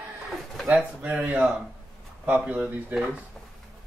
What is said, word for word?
That's very um, popular these days.